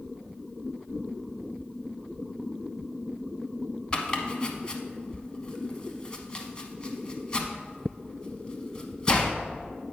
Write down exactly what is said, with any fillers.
(no speech)